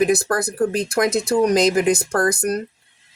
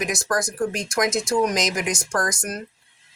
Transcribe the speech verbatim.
this person could be twenty-two. Maybe this person